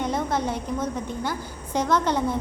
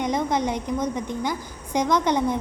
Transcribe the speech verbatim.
நிலவு காலில் வைக்கும்போது பார்த்திங்கன்னா செவ்வாய்க்கிழமை